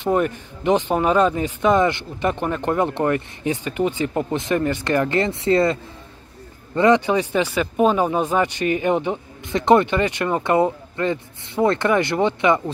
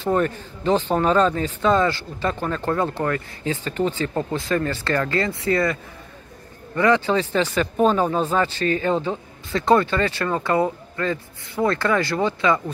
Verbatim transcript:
svoj doslovno radni staž u tako nekoj velikoj instituciji poput Svemirske agencije. Vratili ste se ponovno, znači, evo, slikovito rečemo, kao pred svoj kraj života u